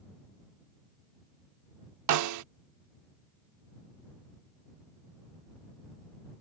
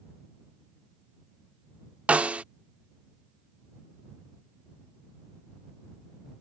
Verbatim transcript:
(no speech)